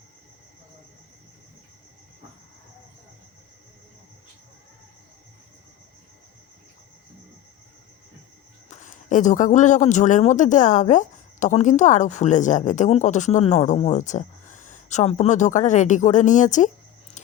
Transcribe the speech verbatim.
এই ধোকাগুলো যখন ঝোলের মধ্যে দেওয়া হবে তখন কিন্তু আরও ফুলে যাবে। দেখুন কত সুন্দর নরম হয়েছে। সম্পূর্ণ ধোকাটা রেডি করে নিয়েছি।